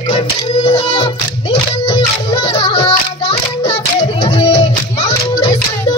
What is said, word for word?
నీ తల్లి వల్లరా గానంగా పెరిగి మా ఊరి